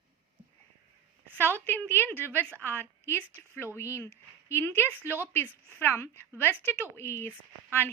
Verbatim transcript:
South Indian rivers are east flowing. India's slope is from west to east and